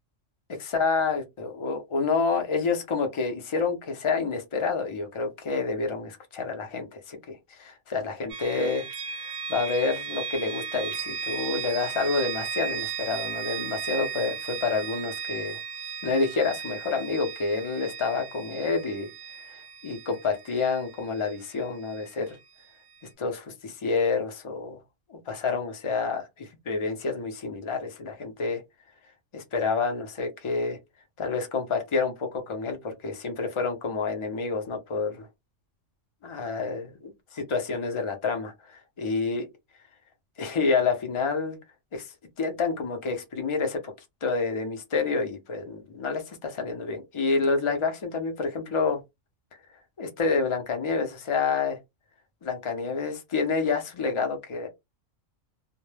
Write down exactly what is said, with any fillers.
Exacto. O, o no, ellos como que hicieron que sea inesperado y yo creo que debieron escuchar a la gente. Así que, o sea, la gente va a ver lo que le gusta y si tú le das algo demasiado inesperado, ¿no? Demasiado fue, fue para algunos que no eligiera a su mejor amigo, que él estaba con él y, y compartían como la visión, ¿no? De ser estos justicieros o, o pasaron, o sea, vi- vivencias muy similares y la gente esperaba, no sé, que tal vez compartiera un poco con él porque siempre fueron como enemigos, ¿no? Por ah, situaciones de la trama. Y, y a la final ex- intentan como que exprimir ese poquito de, de misterio y pues no les está saliendo bien. Y los live action también, por ejemplo, este de Blancanieves, o sea, Blancanieves tiene ya su legado que